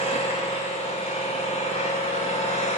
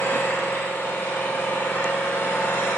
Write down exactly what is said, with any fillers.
(no speech)